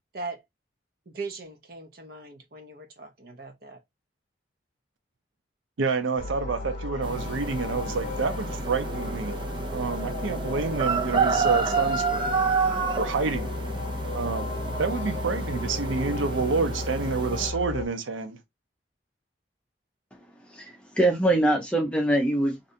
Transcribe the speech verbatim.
that vision came to mind when you were talking about that. Yeah, I know. I thought about that too when I was reading, and I was like, that would frighten me. Um, I can't blame them, you know, his uh, sons for, for hiding. Um, that would be frightening to see the angel of the Lord standing there with a sword in his hand. Definitely not something that you would